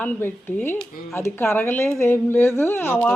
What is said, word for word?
నానబెట్టి అది కరగలేదు, ఏం లేదు.